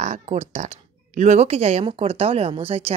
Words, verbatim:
a cortar. Luego que ya hayamos cortado, le vamos a echar